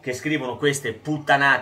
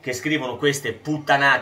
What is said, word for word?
che scrivono queste puttanate